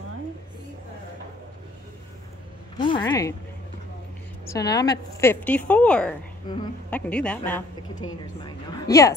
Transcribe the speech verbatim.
All right. So now I'm at fifty-four. Mm-hmm. I can do that now. The container's mine now. Yes.